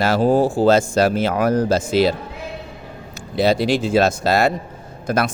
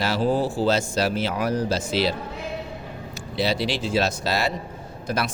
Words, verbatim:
Nahu huwas sami'ul basir. Di ayat ini dijelaskan tentang